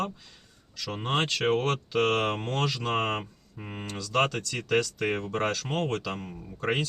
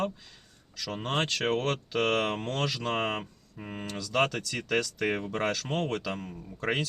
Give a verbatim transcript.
що наче от можна здати ці тести, вибираєш мову, там українську,